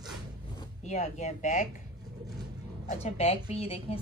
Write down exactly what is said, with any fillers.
ये आ गया बैक। अच्छा बैक पे ये देखें